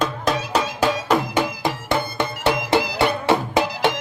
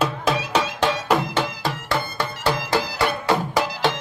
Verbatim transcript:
(no speech)